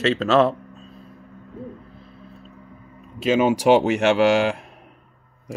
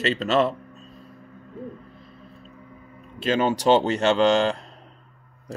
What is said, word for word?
keeping up. Again on top we have a